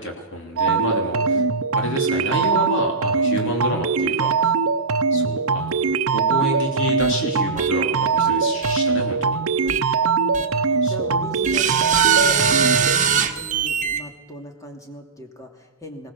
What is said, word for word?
脚本で、まあでも、あれですね、内容はまあ、あのヒューマンドラマっていうか、そう、あの、応援劇らしいヒューマンドラマを書く人でしたね、本当に。そう、オリジナルで、まっとうな感じのっていうか、変な。